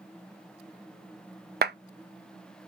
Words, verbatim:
(no speech)